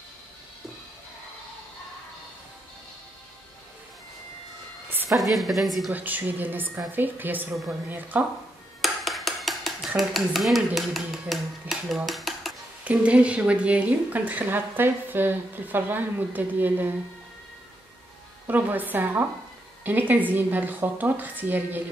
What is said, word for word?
الصفار ديال البدا نزيد واحد شويه ديال نسكافي قياس ربع معلقه. نخلط مزيان وندهن به الحلوه. كندهن الحلوه ديالي وكندخلها طيب في الفران لمده ديال ربع ساعه. انا كنزين بهاد الخطوط اختياريه